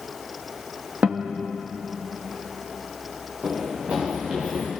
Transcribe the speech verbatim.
(no speech)